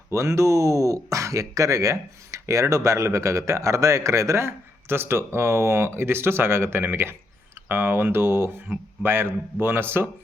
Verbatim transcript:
ಒಂದು ಎಕರೆಗೆ ಎರಡು ಬ್ಯಾರಲ್ ಬೇಕಾಗುತ್ತೆ. ಅರ್ಧ ಎಕರೆ ಇದ್ದರೆ ಜಸ್ಟು ಇದಿಷ್ಟು ಸಾಕಾಗುತ್ತೆ ನಿಮಗೆ. ಒಂದು ಬಾಯರ್ ಬೋನಸ್ಸು